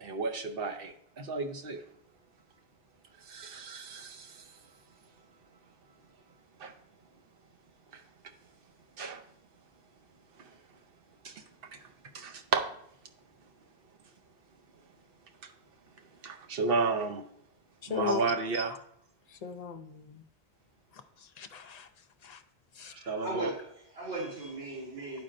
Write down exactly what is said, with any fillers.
and what Shabbat ate. That's all you can say. Shalom. Shalom. Y'all. Shalom. Shalom. I wasn't too mean, mean.